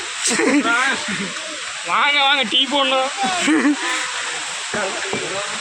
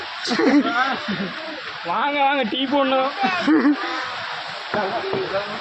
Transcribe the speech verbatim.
வாங்க வாங்க டீ போடணும்.